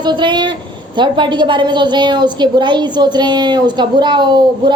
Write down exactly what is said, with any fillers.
सोच रहे हैं, थर्ड पार्टी के बारे में सोच रहे हैं, उसकी बुराई सोच रहे हैं, उसका बुरा हो बुरा